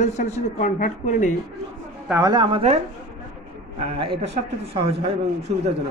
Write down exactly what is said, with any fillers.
সলিউশনে convert করে নিই তাহলে আমাদের এটা সবচেয়ে সহজ হয় এবং সুবিধাজনক।